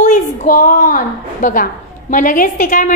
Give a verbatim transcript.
is gone. बघा मग लगेच ते काय